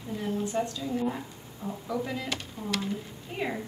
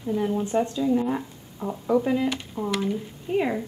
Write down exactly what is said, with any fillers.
And then once that's doing that, I'll open it on here